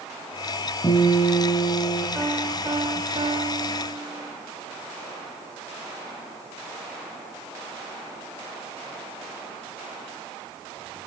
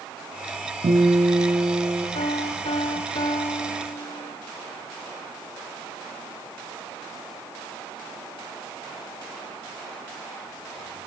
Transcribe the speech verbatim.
(no speech)